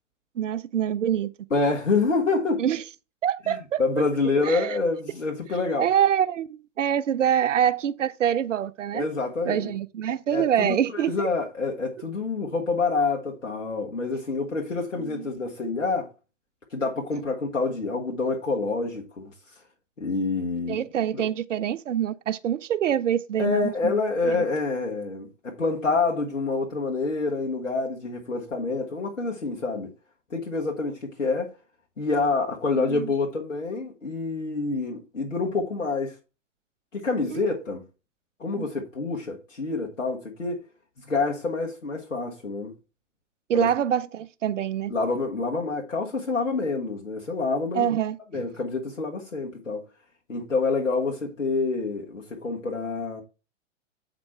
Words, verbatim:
Nossa, que nome bonito. É. Da brasileira é, é super legal. É, é essa da, a quinta série volta, né? Pra Exatamente. gente, mas tudo É tudo bem. coisa, é, é tudo roupa barata e tal. Mas assim, eu prefiro as camisetas da C e A, porque dá pra comprar com tal de algodão ecológico. E Eita, e tem diferença? Não- acho que eu não cheguei a ver isso daí, não. é, ela é, é, é plantado de uma outra maneira em lugares de reflorestamento, uma coisa assim, sabe? Tem que ver exatamente o que que é. E a, a qualidade é boa também e, e dura um pouco mais. Que camiseta, como você puxa, tira, tal, não sei o que, esgarça mais, mais fácil, né? E Elas lava bastante também, né? lava, lava mais. Calça você lava menos, né? Você lava, mas não Aham. lava menos. Camiseta você lava sempre e tal. Então é legal você ter, você comprar